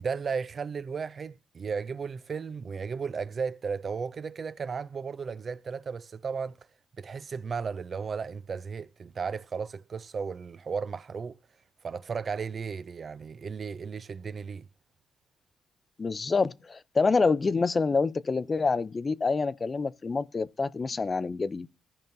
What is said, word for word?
ده اللي هيخلي الواحد يعجبه الفيلم ويعجبه الأجزاء التلاتة. وهو كده كده كان عاجبه برضه الأجزاء التلاتة، بس طبعا بتحس بملل، اللي هو لا انت زهقت، انت عارف خلاص القصة والحوار محروق، فانا اتفرج عليه ليه؟ ليه يعني؟ ايه اللي ايه اللي يشدني ليه؟ بالظبط. طب انا لو جيت مثلا، لو انت كلمتني عن الجديد، اي انا اكلمك في المنطقه بتاعتي مثلا عن الجديد.